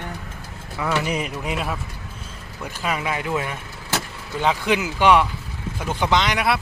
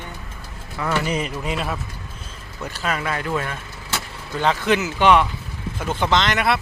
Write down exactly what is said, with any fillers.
อ่านี่ตรงนี้นะครับเปิดข้างได้ด้วยนะเวลาขึ้นก็สะดวกสบายนะครับ